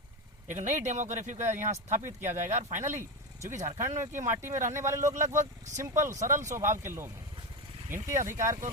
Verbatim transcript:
एक नई डेमोग्राफी को यहाँ स्थापित किया जाएगा। और फाइनली चूंकि झारखंड की माटी में रहने वाले लोग लगभग सिंपल सरल स्वभाव के लोग हैं, इनके अधिकार को